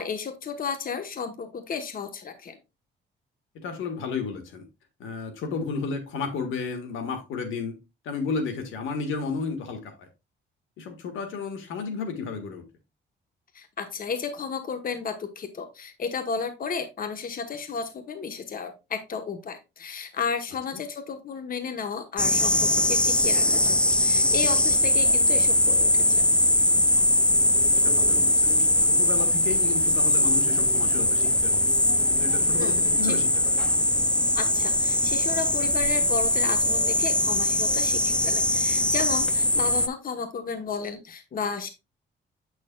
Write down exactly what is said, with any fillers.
এসব ছোট আচার সম্পর্ককে সহজ রাখে। এটা আসলে ভালোই বলেছেন। আ ছোট ভুল হলে ক্ষমা করবেন বা মাফ করে দিন। এটা আমি বলে দেখেছি। আমার নিজের মনও কিন্তু হালকা হয়। এসব ছোট আচরণ সামাজিকভাবে কিভাবে গড়ে ওঠে? আচ্ছা, এই যে ক্ষমা করবেন বা দুঃখিত, এটা বলার পরে মানুষের সাথে সহজভাবে মিশে যাওয়ার একটা উপায়। আর আচ্ছা। সমাজে ছোট ভুল মেনে নেওয়া আর সম্পর্ককে টিকিয়ে রাখার জন্য এই অভ্যাস থেকেই কিন্তু এসব গড়ে উঠেছে। এটা ভালোই বলেছেন। ছোটবেলা থেকেই কিন্তু তাহলে মানুষ এসব ক্ষমাশীলতা শিখতে হবে। কিন্তু এটা ছোটবেলা হুম, থেকে জি। কিভাবে শিখতে পারে? আচ্ছা, শিশুরা পরিবারের বড়দের আচরণ দেখে ক্ষমাশীলতা শিখে ফেলে। যেমন বাবা মা ক্ষমা করবেন বলেন বা